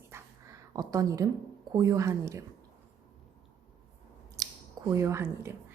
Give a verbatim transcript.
어떤 이름? 고요한 이름. 고요한 이름.